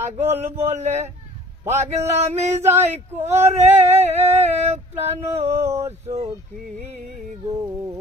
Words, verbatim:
পাগল বলে পাগলামি যাই করে প্রাণ সখী গো।